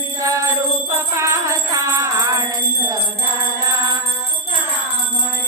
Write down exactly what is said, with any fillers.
रूप पाहता आनंद झाला.